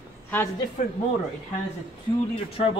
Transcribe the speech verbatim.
has a different motor. It has a two liter turbo